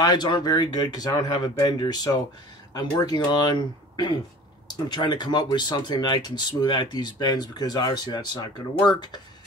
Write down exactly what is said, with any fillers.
Sides aren't very good because I don't have a bender, so I'm working on, I'm trying to come up with something that I can smooth out these bends, because obviously that's not going to work.